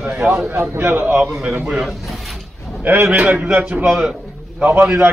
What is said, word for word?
Gel, gel abim benim, buyur. Evet beyler, güzel çıplağı. Kafa lider.